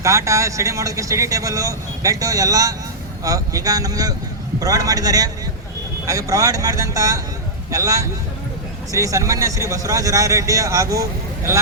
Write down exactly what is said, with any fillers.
ಕಾಟ, ಸ್ಟಡಿ ಮಾಡೋದಕ್ಕೆ study table, bed ಎಲ್ಲ ಈಗ ನಮಗೆ ಪ್ರೊವೈಡ್ ಮಾಡಿದ್ದಾರೆ. ಹಾಗೆ ಪ್ರೊವೈಡ್ ಮಾಡಿದಂಥ ಎಲ್ಲ ಶ್ರೀ ಸನ್ಮಾನ್ಯ ಶ್ರೀ ಬಸವರಾಜ ರಾಯರೆಡ್ಡಿ ಹಾಗೂ ಎಲ್ಲ